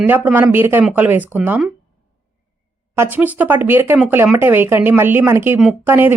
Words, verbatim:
అప్పుడు మనం బీరకాయ ముక్కలు వేసుకుందాం. పచ్చిమిర్చితో పాటు బీరకాయ ముక్కలు ఎమ్మటే వేయకండి, మళ్ళీ మనకి ముక్క అనేది